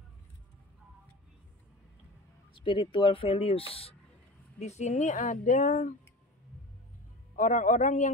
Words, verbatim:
Spiritual values. Di sini ada orang-orang yang